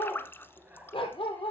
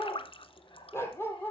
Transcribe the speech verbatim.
(no speech)